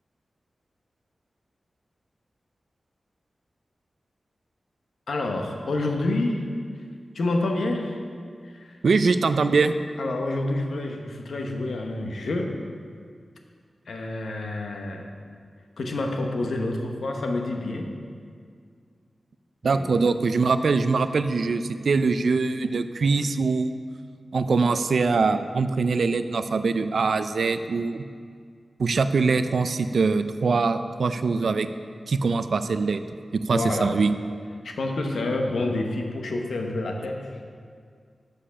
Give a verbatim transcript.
Alors, aujourd'hui, tu m'entends bien? Oui, oui, je t'entends bien. Alors, aujourd'hui, je voudrais, je voudrais jouer à un jeu euh, que tu m'as proposé l'autre fois, ça me dit bien. D'accord, donc je me rappelle, je me rappelle du jeu. C'était le jeu de quiz où on commençait à, on prenait les lettres de l'alphabet de A à Z, où pour chaque lettre, on cite euh, trois, trois choses avec qui commence par cette lettre. Je crois que c'est ça, Voilà. oui. Je pense que c'est un bon défi pour chauffer un peu la tête.